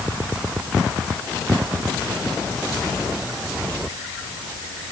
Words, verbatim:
(no speech)